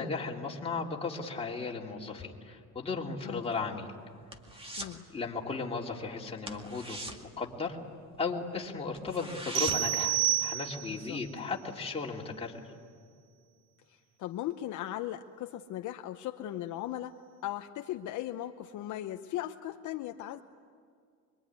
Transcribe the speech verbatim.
نجاح المصنع بقصص حقيقية للموظفين ودورهم في رضا العميل. إمم. لما كل موظف يحس إن مجهوده مقدر أو اسمه ارتبط بتجربة ناجحة، حماسه بيزيد بالضبط. حتى في الشغل المتكرر. طب ممكن أعلّق قصص نجاح أو شكر من العُملا أو أحتفل بأي موقف مميز، في أفكار تانية تعزّز